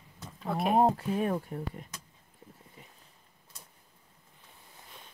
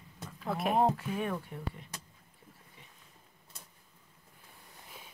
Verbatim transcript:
Okay. Oh, okay, okay, okay.